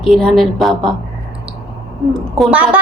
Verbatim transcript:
ইরহানের বাবা কোনটা